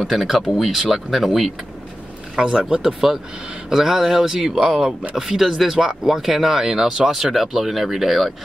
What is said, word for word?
within a couple weeks, or like within a week. I was like, what the fuck? I was like, how the hell is he? Oh, if he does this, why why can't I? You know, so I started uploading every day. Like,